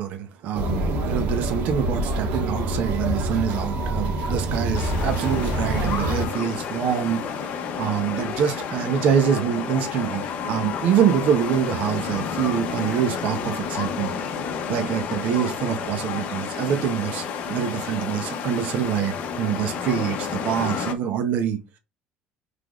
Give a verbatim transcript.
Um, you know, there is something about stepping outside when the sun is out. Um, the sky is absolutely bright and the air feels warm. Um, that just energizes me instantly. Um, even before leaving the house, I feel a new spark of excitement. Like, like the day is full of possibilities. Everything looks very different in the, under sunlight. In the streets, the parks, even ordinary